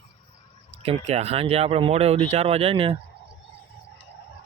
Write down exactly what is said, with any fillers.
કેમ કે સાંજે આપણે મોડે સુધી ચારવા જાય ને